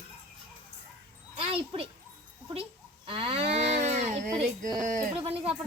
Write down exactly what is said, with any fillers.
இப்படி இப்படி இப்படி இப்படி பண்ணி சாப்பிடு.